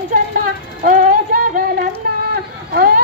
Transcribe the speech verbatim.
Jagananna ఓ Jagananna ఓ